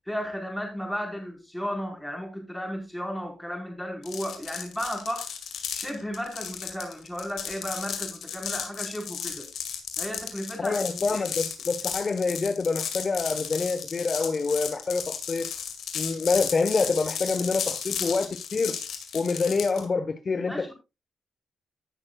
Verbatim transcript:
فيها خدمات ما بعد الصيانه، يعني ممكن تعمل صيانه والكلام من ده جوه، يعني بمعنى صح شبه مركز متكامل. مش هقول لك ايه بقى مركز متكامل، لا حاجه شبهه كده. هي تكلفتها ايوه انا فاهمك، بس بس حاجه زي دي هتبقى محتاجه ميزانيه كبيره قوي ومحتاجه تخطيط، ما فاهمني؟ هتبقى محتاجه مننا تخطيط ووقت كتير وميزانيه اكبر بكتير. اللي انت ماشي